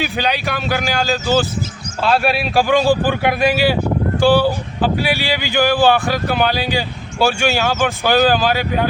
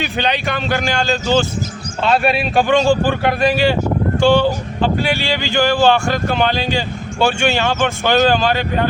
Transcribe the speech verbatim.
फिलाई काम करने वाले दोस्त अगर इन कब्रों को पुर कर देंगे तो अपने लिए भी जो है वो आखिरत कमा लेंगे और जो यहाँ पर सोए हुए हमारे प्यारे